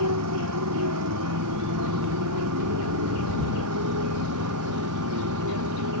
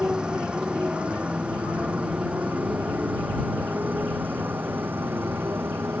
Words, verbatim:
(no speech)